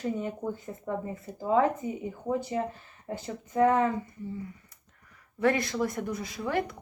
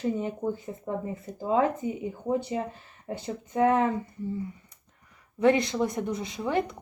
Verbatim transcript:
якихось складних ситуацій і хоче, щоб це вирішилося дуже швидко.